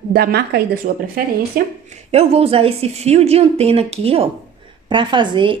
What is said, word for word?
da marca aí da sua preferência. Eu vou usar esse fio de antena aqui, ó, pra fazer